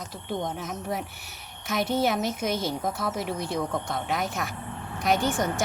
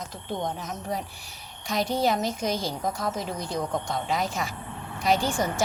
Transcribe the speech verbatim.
ทุกตัวนะคะเพื่อนใครที่ยังไม่เคยเห็นก็เข้าไปดูวิดีโอเก่าๆได้ค่ะใครที่สนใจ